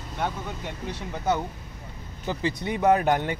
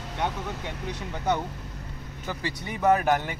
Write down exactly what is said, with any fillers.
मैं आपको अगर कैलकुलेशन बताऊँ तो पिछली बार डालने